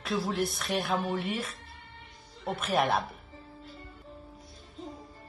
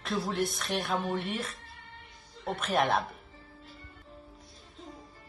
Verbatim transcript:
que vous laisserez ramollir au préalable.